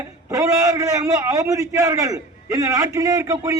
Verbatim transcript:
தொழிலாளர்களை அவமதிக்கிறார்கள். இந்த நாட்டிலே இருக்கக்கூடிய